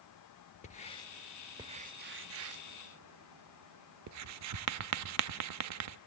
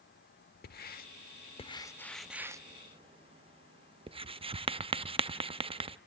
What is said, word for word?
(no speech)